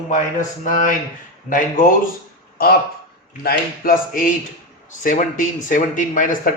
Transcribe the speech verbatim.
minus nine. nine goes up. nine plus eight, seventeen. seventeen minus thirteen.